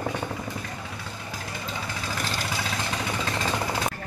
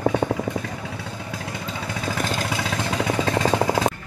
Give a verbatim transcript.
(no speech)